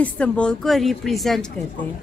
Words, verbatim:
Istanbul को represent करते हैं।